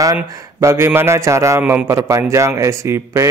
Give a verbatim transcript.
Bagaimana cara memperpanjang S I P